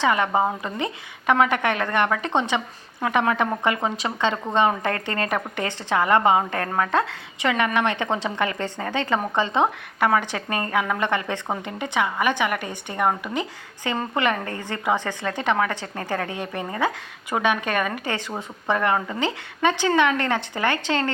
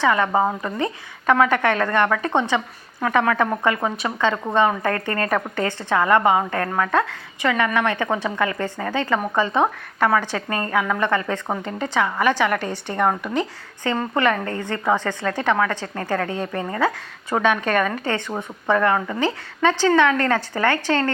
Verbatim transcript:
చాలా బాగుంటుంది. టమాటా కాయలది కాబట్టి కొంచెం టమాటా ముక్కలు కొంచెం కరుకుగా ఉంటాయి, తినేటప్పుడు టేస్ట్ చాలా బాగుంటాయి అన్నమాట. చూడండి, అన్నం అయితే కొంచెం కలిపేసినాయి కదా, ఇట్లా ముక్కలతో టమాటా చట్నీ అన్నంలో కలిపేసుకొని తింటే చాలా చాలా టేస్టీగా ఉంటుంది. సింపుల్ అండ్ ఈజీ ప్రాసెస్లో అయితే టమాటా చట్నీ అయితే రెడీ అయిపోయింది కదా. చూడడానికే కదండి, టేస్ట్ సూపర్గా ఉంటుంది. నచ్చిందా అండి? నచ్చితే లైక్ చేయండి.